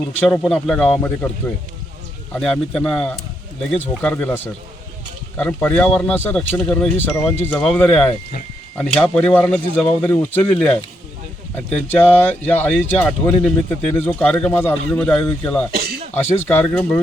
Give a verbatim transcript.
वृक्षारोपण आपल्या गावामध्ये करतोय आणि आम्ही त्यांना लगेच होकार दिला सर, कारण पर्यावरणाचं रक्षण करणं ही सर्वांची जबाबदारी आहे आणि ह्या परिवारानं ती जबाबदारी उचललेली आहे आणि त्यांच्या या आईच्या आठवणीनिमित्त त्याने जो कार्यक्रम आज अर्जुनीमध्ये आयोजित केला, असेच कार्यक्रम